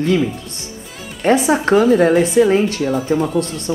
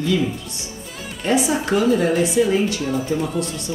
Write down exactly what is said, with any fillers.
milímetros. Essa câmera ela é excelente, ela tem uma construção